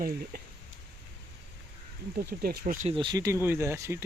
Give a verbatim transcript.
ಇಲ್ಲಿ intercity express ಇದು seating ಇದೆ. ಸೀಟಿಂಗ್